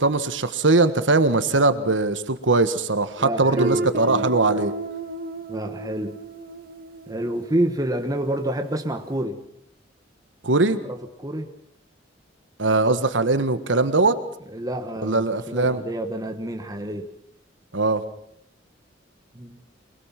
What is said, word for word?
توماس الشخصيه انت فاهم ممثلها باسلوب كويس الصراحه، حتى اه برضو الناس حلو. كانت آراء حلوه عليه. اه حلو. حلو. وفي في الاجنبي برضو احب اسمع كوري. كوري؟ تعرف الكوري؟ آه، قصدك على الانمي والكلام دوت لا، ولا آه، افلام الافلام؟ عاديه، بني ادمين حقيقيه. اه.